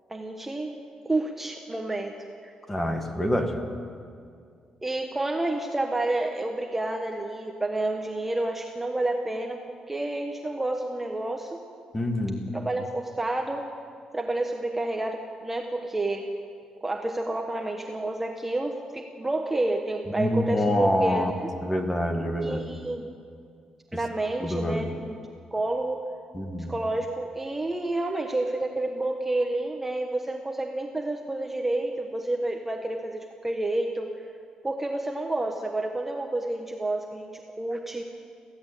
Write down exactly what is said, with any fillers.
A gente curte o momento. Ah, isso é verdade. E quando a gente trabalha é obrigada ali para ganhar um dinheiro, eu acho que não vale a pena, porque a gente não gosta do negócio, Uhum. trabalha forçado, trabalha sobrecarregado, né? Porque a pessoa coloca na mente que não gosta daquilo, fica, bloqueia, tem- aí acontece um Nossa, é bloqueio verdade, é verdade. na Isso mente, tudo, né? velho. No psicólogo, Uhum. psicológico, e realmente aí fica aquele bloqueio ali, né? E você não consegue nem fazer as coisas direito, você vai, vai querer fazer de qualquer jeito, porque você não gosta. Agora, quando é uma coisa que a gente gosta, que a gente curte,